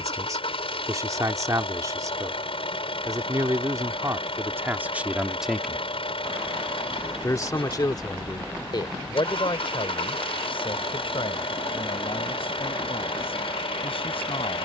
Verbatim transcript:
instance, Lucy sighed sadly as she spoke, as if nearly losing heart for the task she had undertaken. There is so much ill to endure. What did I tell you? Self-betrayal in a long, straight glance, as she smiled